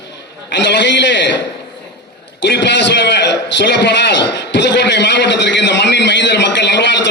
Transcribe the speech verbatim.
அந்த வகையிலே குறிப்பாக சொல்ல சொல்லப்போனால் புதுக்கோட்டை மாவட்டத்திற்கு இந்த மண்ணின் மைந்தர் மக்கள் நல்வாழ்வு